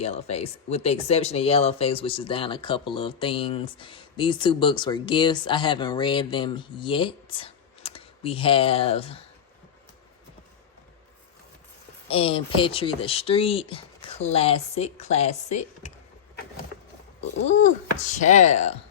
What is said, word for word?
Yellowface. With the exception of Yellowface, which is down a couple of things. These two books were gifts. I haven't read them yet. We have And Petrie the Street. Classic, classic. Ooh, child.